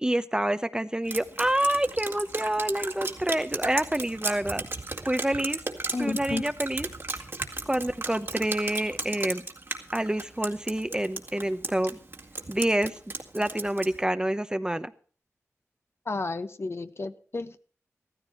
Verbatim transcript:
Y estaba esa canción y yo: "¡Ay, qué emoción! La encontré". Yo era feliz, la verdad. Fui feliz, fui una Ujú. niña feliz cuando encontré, eh, a Luis Fonsi en en el top diez latinoamericano esa semana. Ay, sí, qué qué